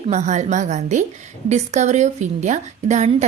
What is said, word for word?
Mahatma Gandhi, discovery of India, ഇതാണ്